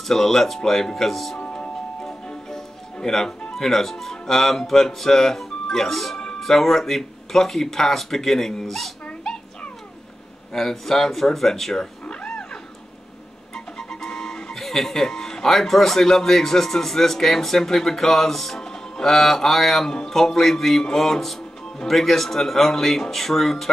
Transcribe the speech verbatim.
still a Let's Play because, you know, who knows. Um, but, uh, yes. So we're at the Plucky Pass beginnings. And it's time for adventure. I personally love the existence of this game simply because uh, I am probably the world's biggest and only true